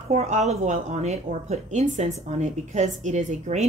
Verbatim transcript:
Pour olive oil on it or put incense on it because it is a grain